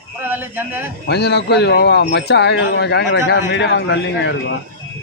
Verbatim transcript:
When you know, you are much higher, medium